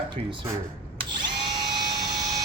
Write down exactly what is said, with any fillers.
piece here.